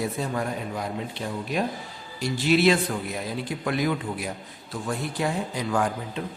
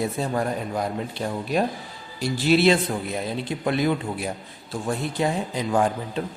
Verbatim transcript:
जैसे हमारा एनवायरनमेंट क्या हो गया, इंजीरियस हो गया, यानी कि पॉल्यूट हो गया, तो वही क्या है, एनवायरमेंटल